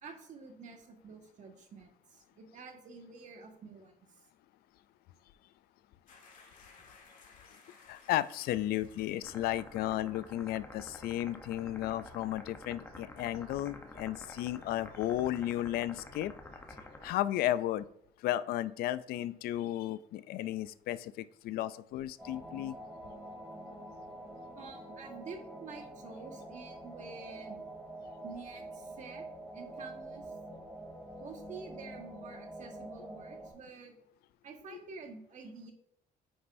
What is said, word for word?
absoluteness of those judgments. It adds a layer of nuance. Absolutely. It's like uh, looking at the same thing uh, from a different a- angle and seeing a whole new landscape. Have you ever dwell, uh, delved into any specific philosophers deeply? Um, I've dipped my toes in with Nietzsche and Camus. Mostly they're more accessible works, but I find their ideas